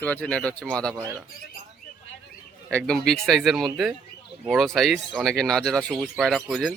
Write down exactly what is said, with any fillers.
দেখতে পাচ্ছেন এটা হচ্ছে মাদা পায়রা, একদম বিগ সাইজের মধ্যে বড় সাইজ। অনেকে নাজরা সবুজ পায়রা খোঁজেন,